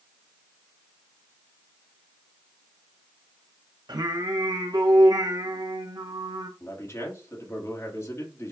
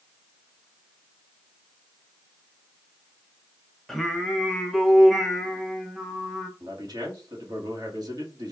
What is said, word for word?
Lucky chance that the Virgo have visited the